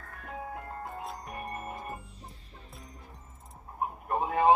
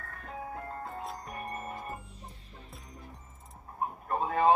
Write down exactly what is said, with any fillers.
여보세요?